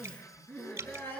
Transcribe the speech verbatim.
(no speech)